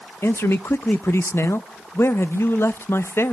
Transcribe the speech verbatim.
Answer me quickly, pretty snail. Where have you left my fairy?